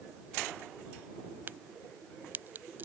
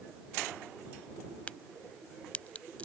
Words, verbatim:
(no speech)